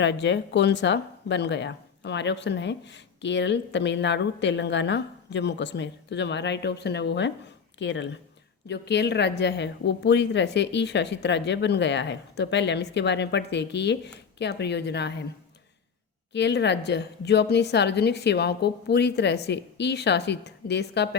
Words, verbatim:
राज्य कौन सा बन गया? हमारे ऑप्शन है केरल, तमिलनाडु, तेलंगाना, जम्मू कश्मीर। तो जो हमारा राइट ऑप्शन है वो है केरल। जो केरल राज्य है वो पूरी तरह से ई शासित राज्य बन गया है। तो पहले हम इसके बारे में पढ़ते हैं कि ये क्या परियोजना है। केरल राज्य जो अपनी सार्वजनिक सेवाओं को पूरी तरह से ई शासित देश का